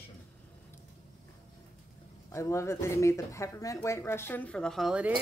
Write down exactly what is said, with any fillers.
I love that they made the peppermint White Russian for the holidays.